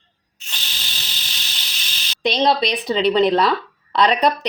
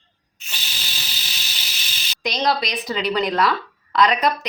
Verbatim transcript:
தேங்காய் paste ready பண்ணிடலாம். அரை கப்